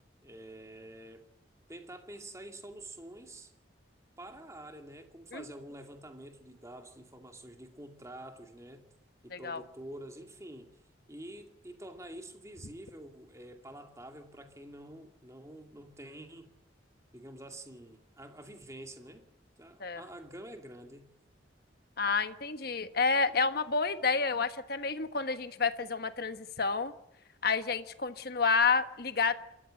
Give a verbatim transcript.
é, tentar pensar em soluções para a área, né? Como fazer algum levantamento de dados, de informações de contratos, né? De Legal. produtoras, enfim, e, e tornar isso visível, é, palatável para quem não, não, não tem, digamos assim, a, a vivência, né? É. A, a gama é grande. Ah, entendi. É, é uma boa ideia. Eu acho até mesmo quando a gente vai fazer uma transição, a gente continuar ligado,